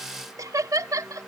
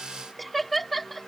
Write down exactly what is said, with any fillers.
(no speech)